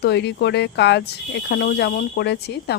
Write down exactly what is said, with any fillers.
তৈরি করে কাজ এখানেও যেমন করেছি